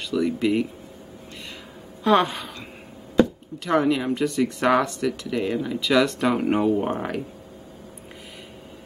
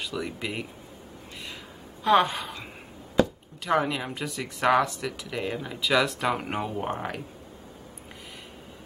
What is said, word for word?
actually be. Oh, I'm telling you, I'm just exhausted today, and I just don't know why.